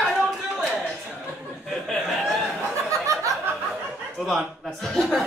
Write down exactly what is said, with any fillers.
I don't do it! Hold on, that's